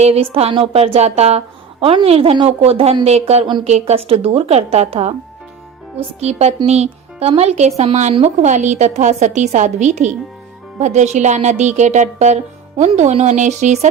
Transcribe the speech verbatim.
देव स्थानों पर जाता और निर्धनों को धन देकर उनके कष्ट दूर करता था। उसकी पत्नी कमल के समान मुख वाली तथा सती साध्वी थी। भद्रशिला नदी के तट पर उन दोनों ने श्री